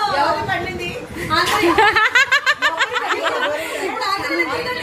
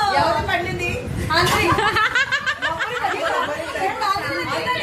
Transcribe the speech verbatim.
ఎవరు పండింది